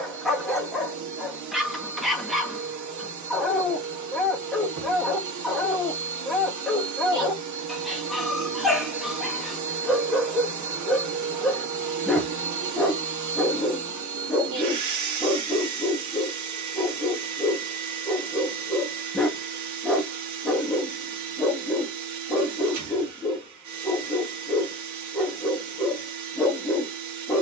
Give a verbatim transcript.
(no speech)